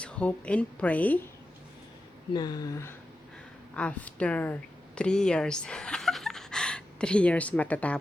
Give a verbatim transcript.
hope and pray na after three years, three years matatapos.